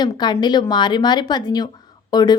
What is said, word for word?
കണ്ണിലും മാറി മാറി പതിഞ്ഞു. ഒടുവിൽ